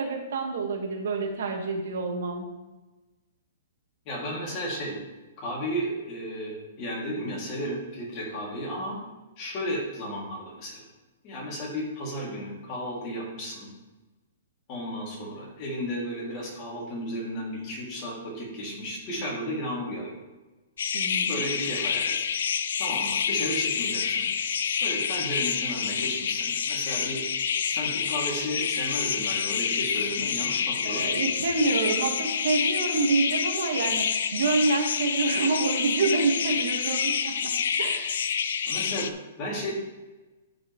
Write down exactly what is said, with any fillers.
sebepten de olabilir böyle tercih ediyor olmam. Ya ben mesela şey kahveyi e, yani dedim ya severim filtre kahveyi ama şöyle zamanlarda mesela. Yani mesela bir pazar günü kahvaltı yapmışsın. Ondan sonra evinde böyle biraz kahvaltının üzerinden bir iki üç saat vakit geçmiş. Dışarıda da yağmur yağıyor. Böyle bir şey hayal et. Tamam mı? Dışarı çıkmayacaksın. Böyle pencerenin kenarına geçmişsin. Mesela bir sen Türk kahvesi sevmezdin galiba. Öyle bir şey söyledin. Yanlış mı hatırlıyorum? İçemiyorum. Hatta seviyorum diyeceğim ama yani gönlen seviyorum ama videoda içemiyorum. Mesela ben şey